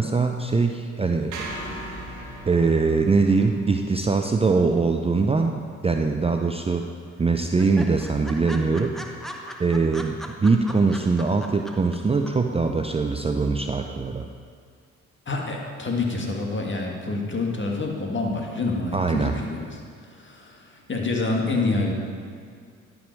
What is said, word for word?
Mesela şey hani e, ne diyeyim ihtisası da o olduğundan yani daha doğrusu mesleği mi desem bilemiyorum. E, beat konusunda, altyapı konusunda çok daha başarılı Sago'nun şarkıları. Ha, e, tabii ki Sago yani prodüktörün tarafı o bambaşka canım. Aynen. Ya Ceza'nın en iyi